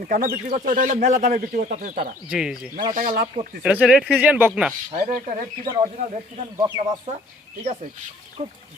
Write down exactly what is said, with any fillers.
কেন বিক্রি করছে ওটা হলো মেলা দামে বিক্রি করতে তারা জি জি মেলা টাকা লাভ করতেছে এটা হচ্ছে রেড ফিজিয়ান বকনা হ্যাঁ এটা একটা red Friesian original red Friesian বকনা বাচ্চা ঠিক আছে খুব